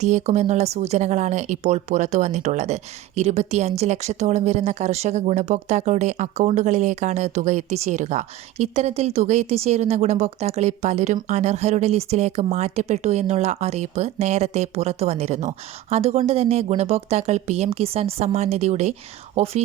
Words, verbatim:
എത്തിയേക്കുമെന്നുള്ള സൂചനകളാണ് ഇപ്പോൾ പുറത്തു വന്നിട്ടുള്ളത്. ഇരുപത്തിയഞ്ച് ലക്ഷത്തോളം വരുന്ന കർഷക ഗുണഭോക്താക്കളുടെ അക്കൗണ്ടുകളിലേക്കാണ് തുക എത്തിച്ചേരുക. ഇത്തരത്തിൽ തുക എത്തിച്ചേരുന്ന ഗുണഭോക്താക്കളിൽ പലരും അനർഹരുടെ ലിസ്റ്റിലേക്ക് മാറ്റപ്പെട്ടു എന്നുള്ള അറിയിപ്പ് നേരത്തെ പുറത്തു വന്നിരുന്നു. അതുകൊണ്ട് തന്നെ ഗുണഭോക്താക്കൾ പി എം കിസാൻ സമ്മാൻ നിധിയുടെ ഒഫീഷ്യൽ